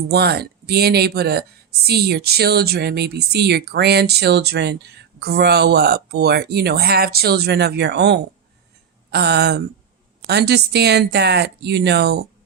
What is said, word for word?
want, being able to see your children, maybe see your grandchildren grow up, or, you know, have children of your own. Um, understand that, you know,